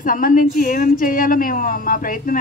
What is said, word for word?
సంబంధించి ఏమేమి చేయాలో మేము మా ప్రయత్నం